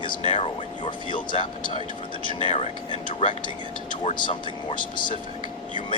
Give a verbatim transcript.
is narrowing your field's appetite for the generic and directing it towards something more specific. You may